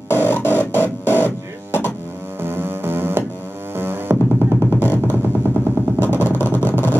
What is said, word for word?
(no speech)